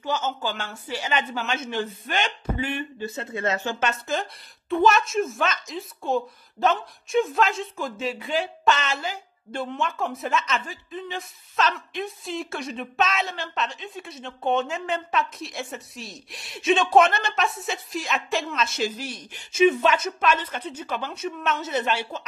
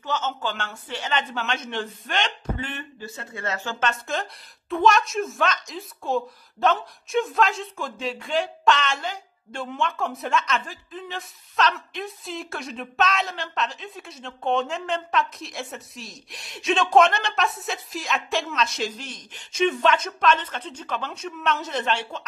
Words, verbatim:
toi ont commencé. Elle a dit, maman, je ne veux plus de cette relation parce que toi, tu vas jusqu'au, donc, tu vas jusqu'au degré parler de moi comme cela avec une femme, une fille que je ne parle même pas, une fille que je ne connais même pas qui est cette fille. Je ne connais même pas si cette fille atteigne ma cheville. Tu vas, tu parles jusqu'à tu dis comment tu manges les haricots